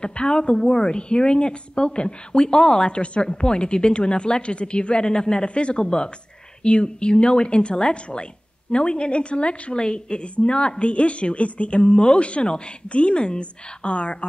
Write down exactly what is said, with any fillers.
The power of the word, hearing it spoken. We all, after a certain point, if you've been to enough lectures, if you've read enough metaphysical books, you, you know it intellectually. Knowing it intellectually is not the issue. It's the emotional. Demons are,